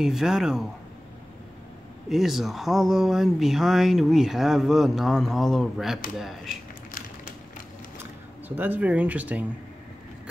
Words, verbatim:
Vetto is a holo, and behind we have a non-holo Rapidash. So that's very interesting.